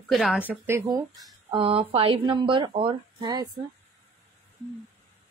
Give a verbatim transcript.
करा सकते हो। फाइव नंबर और है इसमें